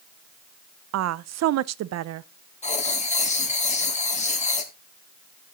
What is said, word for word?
Ah, so much the better.